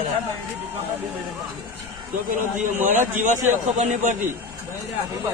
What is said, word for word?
તો પેલો મારા જીવા છે ખબર નહીં પડતી.